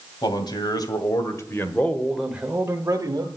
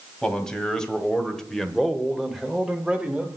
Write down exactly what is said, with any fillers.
Volunteers were ordered to be enrolled and held in readiness